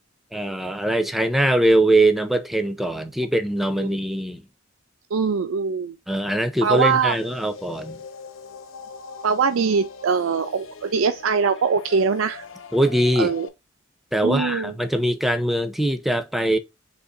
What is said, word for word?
เอ่ออะไร China Railway Number สิบก่อนที่เป็นนอมินีอืมอืมเอออันนั้นคือเขาเล่ปาว่านได้ก็เอาก่อนปาว่าดีเอ่อ ดี เอส ไอ เราก็โอเคแล้วนะโอ้ยดีเออแต่อืว่ามมันจะมีการเมืองที่จะไป